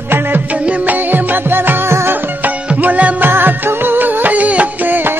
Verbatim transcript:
गणतन में मकरा मुला मातम